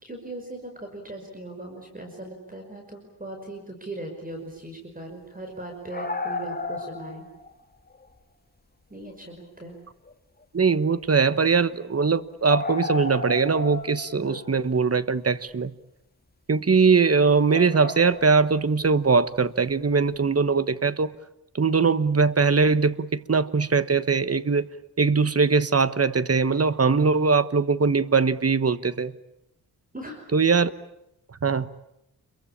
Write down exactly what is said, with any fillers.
क्योंकि उसे ना कभी ट्रस्ट नहीं होगा मुझ पे, ऐसा लगता है। मैं तो बहुत ही दुखी रहती हूँ इस चीज़ के कारण, हर बात पे कोई आपको सुनाए, नहीं अच्छा लगता है। नहीं वो तो है, पर यार मतलब आपको भी समझना पड़ेगा ना वो किस उसमें बोल रहा है, कंटेक्स्ट में। क्योंकि अ, मेरे हिसाब से यार प्यार तो तुमसे वो बहुत करता है, क्योंकि मैंने तुम दोनों को देखा है। तो तुम दोनों ब- पहले देखो कितना खुश रहते थे, एक एक दूसरे के साथ रहते थे, मतलब हम लोग आप लोगों को निब्बा निब्बी बोलते थे। तो यार हाँ,